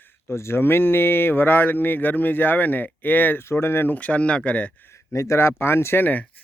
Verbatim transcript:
તો જમીનની વરાળની ગરમી જે આવે ને એ છોડને નુકસાન ના કરે, નહીંતર આ પાન છે ને